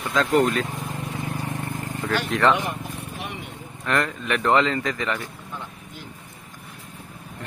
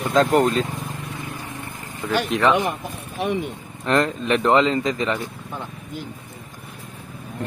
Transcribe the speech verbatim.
Tako uli. Porque tira. Eh, le doy al ente de la.